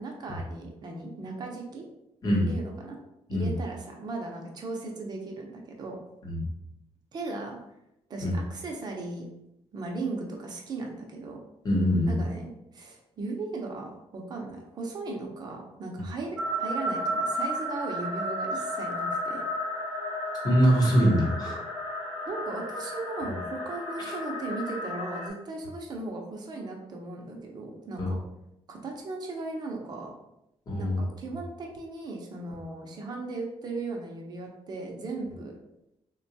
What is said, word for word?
中に何中敷きっていうのかな、入れたらさ、まだなんか調節できるんだけど、うん、手が、私アうん、クセサリー、まあリングとか好きなんだけど、うん、うん、なんかね、指がわかんない。細いのか、なんか入れ、入らないっていうか、サイズが合う指輪が一切なくて、そんな細いんだ。なんか私が他の人の手見てたら、絶対その人の方が細いなって思うんだけど、なんか、うん、形の違いなのか、おなんかー、基本的に、その、市販で売ってるような指輪って全部、